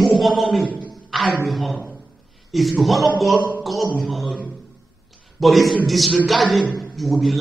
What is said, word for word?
You honor me, I will honor. If you honor God, God will honor you. But if you disregard him, you will be